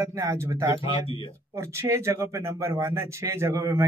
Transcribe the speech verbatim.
ने आज बता दिया और छह जगहों पे नंबर वन है, छह जगहों पे मैं